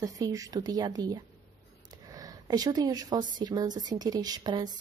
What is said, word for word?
desafios do dia a dia. Ajudem os vossos irmãos a sentirem esperança